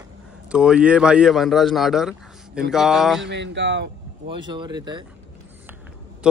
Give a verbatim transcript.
तो ये भाई ये वनराज नाडर, इनका में इनका वॉइस ओवर रहता है।